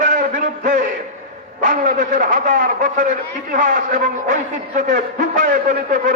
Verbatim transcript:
বিরুদ্ধে বাংলাদেশের হাজার বছরের ইতিহাস এবং ঐতিহ্যকে দুপায়ে দলিত করে